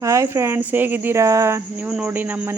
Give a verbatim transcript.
Hi friends, ಹೇಗಿದ್ದೀರಾ ನೀವು? ನೋಡಿ ನಮ್ಮ